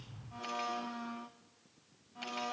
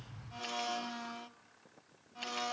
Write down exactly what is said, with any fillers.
(no speech)